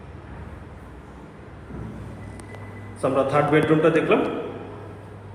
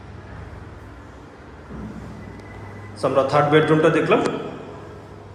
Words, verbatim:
আমরা থার্ড বেডরুমটা দেখলাম।